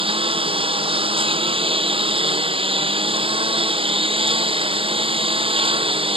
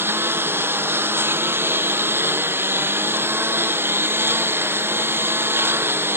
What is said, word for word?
(no speech)